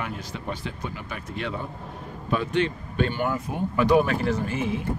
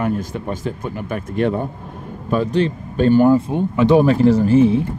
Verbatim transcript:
on you step by step, putting it back together. But do be mindful. My door mechanism here